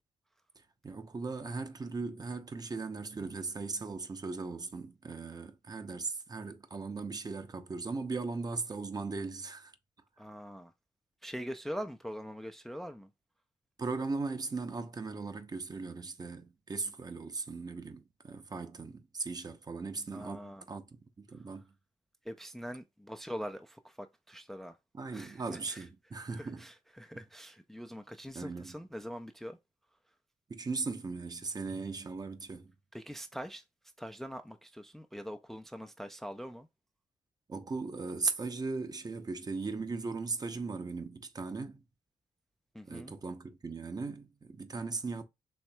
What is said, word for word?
Ya okula her türlü her türlü şeyden ders görüyoruz. Yani sayısal olsun, sözel olsun. Ee, her ders, her alandan bir şeyler kapıyoruz ama bir alanda asla uzman değiliz. Aa. Şey gösteriyorlar mı? Programlama gösteriyorlar mı? Programlama hepsinden alt temel olarak gösteriliyor. İşte S Q L olsun, ne bileyim, e, Python, C Sharp falan hepsinden alt Aa. alttan. Hepsinden basıyorlar ufak ufak tuşlara. Aynen, az bir şey. İyi o zaman. Kaçıncı Öyle. sınıftasın? Ne zaman bitiyor? Üçüncü sınıfım ya, işte seneye inşallah bitiyor. Peki staj? Stajda ne yapmak istiyorsun? Ya da okulun sana staj sağlıyor mu? Okul e, stajı şey yapıyor, işte yirmi gün zorunlu stajım var benim, iki tane. Hı E, hı. Toplam kırk gün yani. Bir tanesini yaptım.